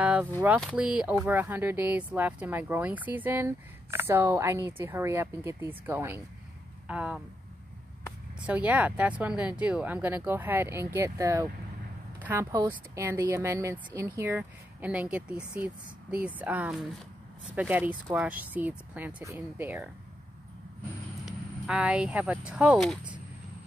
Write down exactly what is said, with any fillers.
I have roughly over one hundred days left in my growing season, so I need to hurry up and get these going. Um, so yeah, that's what I'm going to do. I'm going to go ahead and get the compost and the amendments in here, and then get these seeds, these um, spaghetti squash seeds planted in there. I have a tote